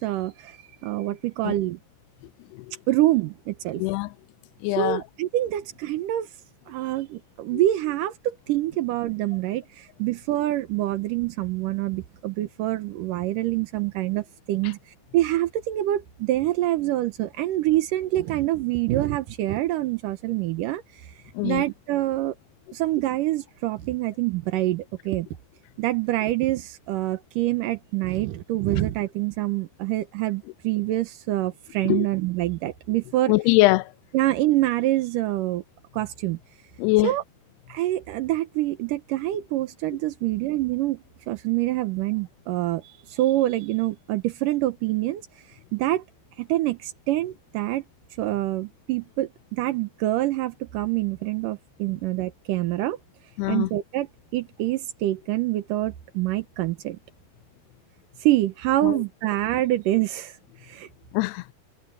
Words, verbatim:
uh, uh, what we call room itself. Yeah. So Yeah. I think that's kind of uh, we have to think about them, right, before bothering someone or bec- or before viraling some kind of things. We have to think about their lives also. And recently, kind of video have shared on social media Yeah. that uh, some guy is dropping, I think, bride. Okay, that bride is uh, came at night to visit, I think, some her, her previous uh, friend and like that before, Yeah. yeah, in marriage uh, costume. So Yeah. I uh, that we that guy posted this video, and you know social media have went uh, so, like, you know uh, different opinions, that at an extent that uh, people, that girl have to come in front of in uh, that camera and Uh-huh. say that it is taken without my consent. See how bad it is.